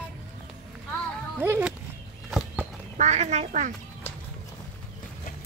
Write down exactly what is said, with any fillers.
ปลาอะไรวะ